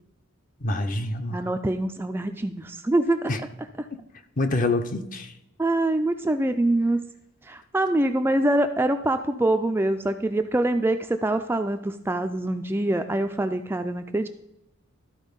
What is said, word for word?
Imagino. Anotei uns salgadinhos. Muita Hello Kitty. Ai, muitos saveirinhos. Amigo, mas era, era um papo bobo mesmo. Só queria, porque eu lembrei que você estava falando dos Tazos um dia. Aí eu falei, cara, eu não acredito.